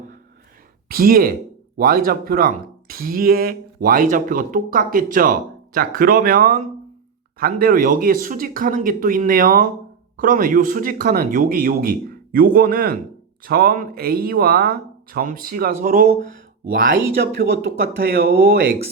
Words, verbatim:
B의 y좌표랑 D의 y좌표가 똑같겠죠? 자, 그러면 반대로 여기에 수직하는 게 또 있네요. 그러면 요 수직하는 여기 여기 요거는 점 A와 점 C가 서로 y좌표가 똑같아요. X